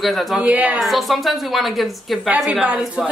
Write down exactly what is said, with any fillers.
guys are talking yeah. about. So sometimes we want to give give back Everybody to them as well.